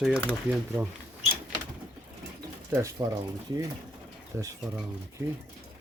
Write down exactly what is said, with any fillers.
Jedno piętro, też faraonki, też faraonki.